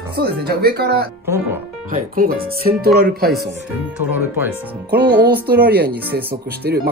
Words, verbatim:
そうですね。じゃあ上から。この子ははい、今回ですね、セントラルパイソン。セントラルパイソン。これもオーストラリアに生息している、まあ